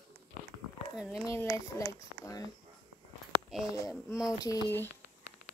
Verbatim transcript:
And let me let's like spawn a uh, multi